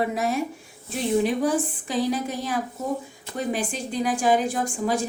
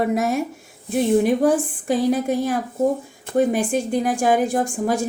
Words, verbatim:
करना है। जो यूनिवर्स कहीं ना कहीं आपको कोई मैसेज देना चाह रहे, जो आप समझ